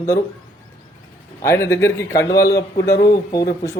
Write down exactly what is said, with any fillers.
అందరూ ఆయన దగ్గరికి కండువాలు కప్పుకున్నారు, పుష్ప